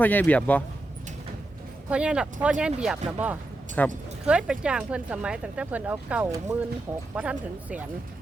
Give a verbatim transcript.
พ่อใหญ่เบียบบ่พ่อใหญ่ละพ่อใหญ่เบียบนะบ่ครับเคยไปจ้างเพิ่นสมัยตั้งแต่เพิ่นเอาเก้าหมื่นหกบ่ทันถึงแสน